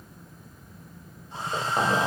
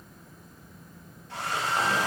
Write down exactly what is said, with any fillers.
(no speech)